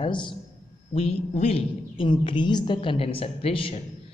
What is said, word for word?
as we will increase the condenser pressure,